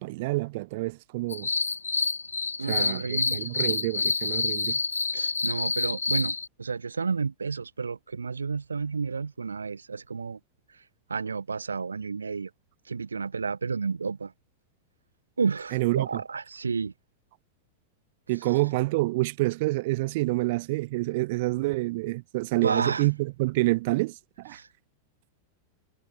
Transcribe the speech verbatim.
baila la plata a veces como, o No, ya no sea, ya rinde. no rinde, marica, no rinde. No, pero bueno, o sea, yo estaba hablando en pesos, pero lo que más yo gastaba en general fue una vez, hace como año pasado, año y medio, que invité a una pelada, pero en Europa. En Europa. Ah, sí, ¿Y cómo cuánto? Uy, pero es que esa, esa sí no me la sé. Es- es- esas de, de sa- salidas pa, intercontinentales.